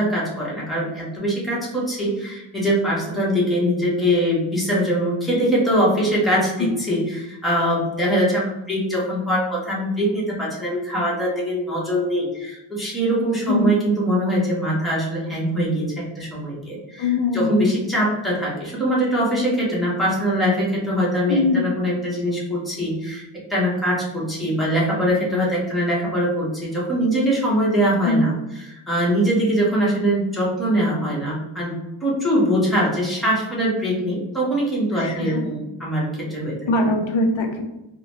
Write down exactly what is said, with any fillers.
আর কাজ করে না। কারণ এত বেশি কাজ করছি, নিজের পার্সোনাল দিকে নিজেকে বিশ্রামের জন্য খেতে, খেতেও অফিসের কাজ দিচ্ছি। আ দেখা যাচ্ছে আমার ব্রেক যখন হওয়ার কথা আমি ব্রেক নিতে পারছি না। আমি খাওয়া-দাওয়ার দিকে নজর নেই। তো সেরকম সময় কিন্তু মনে হয় যে মাথা আসলে হ্যাং হয়ে গিয়েছে একটা সময় গিয়ে। যখন হুম, বেশি চাপটা থাকে। শুধুমাত্র এটা অফিসের ক্ষেত্রে না, পার্সোনাল লাইফ এর ক্ষেত্রে হয়তো আমি হুম, হুম, একটানা কোনো একটা জিনিস করছি, একটানা কাজ করছি বা লেখাপড়ার ক্ষেত্রে হয়তো একটানা লেখাপড়া করছি। যখন নিজেকে সময় দেয়া হয় হুম, না, আ নিজের দিকে যখন আসলে যত্ন নেওয়া হয় না, আর প্রচুর বোঝা যে শ্বাস ফেলার ব্রেক নেই, তখনই কিন্তু আসলে এরকম আমার ক্ষেত্রে হয়ে থাকে। বার্ন আউট হয়ে থাকে।